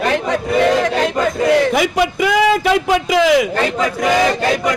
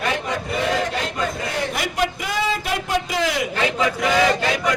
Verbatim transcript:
கைப்பற்று கைப்பற்று கைப்பற்று கைப்பற்று கைப்பற்று கைப்பற்று